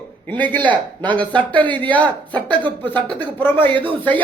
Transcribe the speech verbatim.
இன்னைக்கு இல்ல, நாங்க சட்ட ரீதியா சட்டத்துக்கு சட்டத்துக்கு புறமா எதுவும் செய்ய